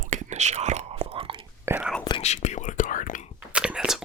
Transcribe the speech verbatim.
trouble getting a shot off on me. And I don't think she'd be able to guard me. And that's